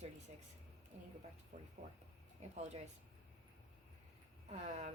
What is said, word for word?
thirty-six. I need to go back to forty-four. I apologize. Um,